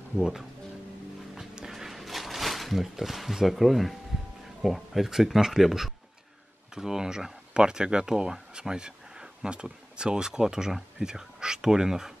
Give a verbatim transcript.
Вот. Давайте так закроем. О, а это, кстати, наш хлебушек. Тут вон уже партия готова. Смотрите, у нас тут целый склад уже этих штолинов.